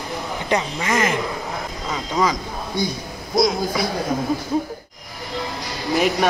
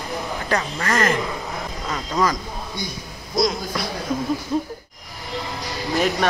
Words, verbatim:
What a man! Ah, come on. Meghna.